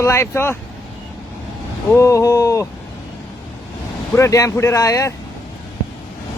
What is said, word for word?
Life छ। ओहो पुरा ड्याम फुटेर आयो यार।